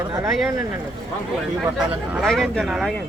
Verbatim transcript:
అలాగే ఉండండి అలాగే అలాగే